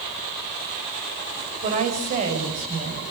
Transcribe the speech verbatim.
What I say, Smith.